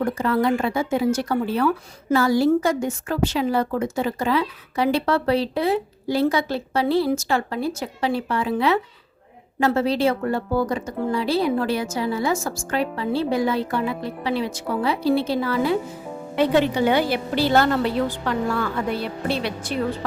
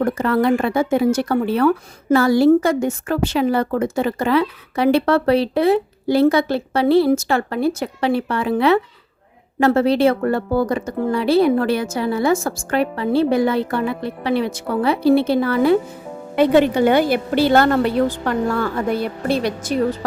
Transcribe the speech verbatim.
கொடுக்குறாங்கன்றதை தெரிஞ்சிக்க முடியும். நான் லிங்க்கை டிஸ்கிரிப்ஷனில் கொடுத்துருக்குறேன். கண்டிப்பாக போயிட்டு லிங்கை கிளிக் பண்ணி இன்ஸ்டால் பண்ணி செக் பண்ணி பாருங்கள். நம்ம வீடியோக்குள்ளே போகிறதுக்கு முன்னாடி என்னுடைய சேனலை சப்ஸ்கிரைப் பண்ணி பெல் ஐக்கானை கிளிக் பண்ணி வச்சுக்கோங்க. இன்றைக்கி நான் காய்கறிகளை எப்படிலாம் நம்ம யூஸ் பண்ணலாம், அதை எப்படி வச்சு யூஸ்